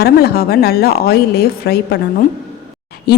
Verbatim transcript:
வரமிளகாவை நல்லா ஆயிலே ஃப்ரை பண்ணணும்.